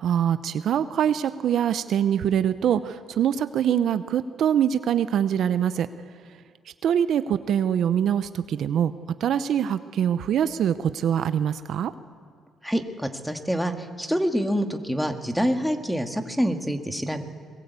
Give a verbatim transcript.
ああ、違う解釈や視点に触れると、その作品がぐっと身近に感じられます。一人で古典を読み直す時でも、新しい発見を増やすコツはありますか？はい、コツとしては、一人で読むときは時代背景や作者について調べ